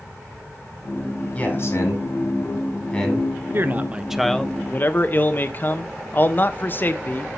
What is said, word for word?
Yes, and and Fear not, my child, whatever ill may come, I'll not forsake thee,